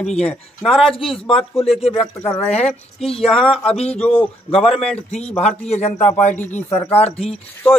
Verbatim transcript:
भी हैं। नाराजगी इस बात को लेकर व्यक्त कर रहे हैं कि यहाँ अभी जो गवर्नमेंट थी, भारतीय जनता पार्टी की सरकार थी, तो